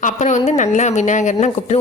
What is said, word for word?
அப்புறம் வந்து நல்லா விநாயகர்லாம் கூப்பிட்டு